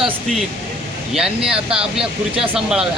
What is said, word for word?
असतील यांनी आता आपल्या खुर्च्या सांभाळाव्या.